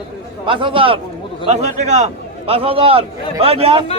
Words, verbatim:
পাঁচ হাজার পাঁচ হাজার টাকা পাঁচ হাজার